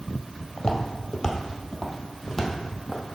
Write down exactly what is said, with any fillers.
(no speech)